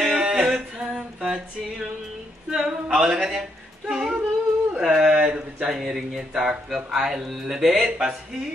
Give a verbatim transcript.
tanpa cinta. Awalnya kan ya. Eh, itu pecah miringnya cakep. I love it. Pas